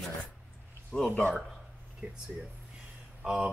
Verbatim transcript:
There. It's a little dark. Can't see it. Um,